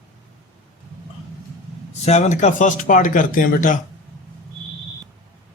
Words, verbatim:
Seventh का first part करते हैं बेटा।